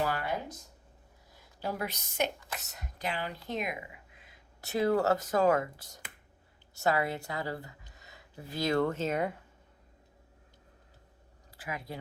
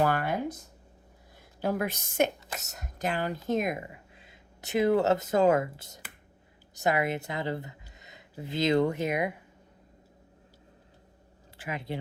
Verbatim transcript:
Wands. Number six, down here, Two of Swords. Sorry, it's out of view here. Try to get